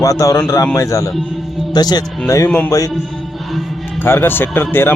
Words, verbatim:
वातावरण राममय झालं. तसेच नवी मुंबई खारघर सेक्टर तेरा